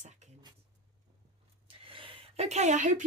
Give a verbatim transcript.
second. Okay, I hope